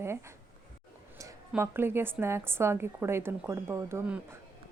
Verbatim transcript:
ಮಕ್ಕಳಿಗೆ ಸ್ನ್ಯಾಕ್ಸ್ ಆಗಿ ಕೂಡ ಇದನ್ನು ಕೊಡ್ಬೋದು.